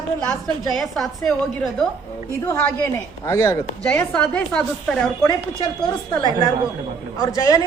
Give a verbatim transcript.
Last ಅಲ್ಲಿ ಜಯ ಸಾಧಿಸೇ ಹೋಗಿರೋದು. ಇದು ಹಾಗೇನೆ ಹಾಗೆ ಆಗುತ್ತೆ. ಜಯ ಸಾಧನೆ ಸಾಧಿಸ್ತಾರೆ. ಅವ್ರ ಕೊನೆ ಪಿಕ್ಚರ್ ತೋರಿಸ್ತಲ್ಲ ಎಲ್ಲಾರ್ಗು ಅವ್ರ ಜಯನೇ